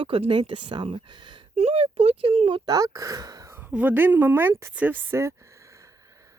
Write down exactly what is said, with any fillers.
одне й те саме. Ну і потім отак в один момент це все